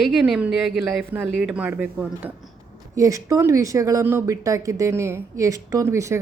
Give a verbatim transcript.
ಹೇಗೆ ನೆಮ್ಮದಿಯಾಗಿ ಲೈಫ್ನ ಲೀಡ್ ಮಾಡಬೇಕು ಅಂತ. ಎಷ್ಟೊಂದು ವಿಷಯಗಳನ್ನು ಬಿಟ್ಟಾಕಿದ್ದೇನೆ, ಎಷ್ಟೊಂದು ವಿಷಯ